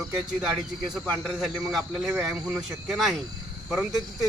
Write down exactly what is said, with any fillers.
डोक्याची दाढीची केस पांढरे झाले मग आपल्याला हे व्यायाम होणं शक्य नाही, परंतु ते